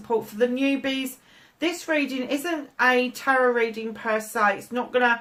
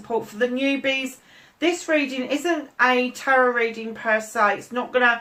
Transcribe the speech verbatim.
support for the newbies. This reading isn't a tarot reading per se. It's not going to